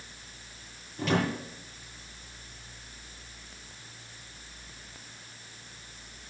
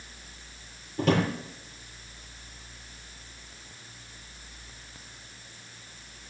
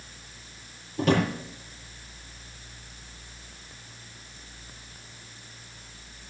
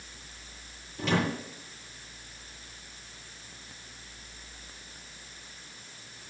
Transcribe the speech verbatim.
(no speech)